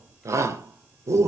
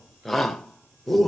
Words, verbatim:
Ah, boa.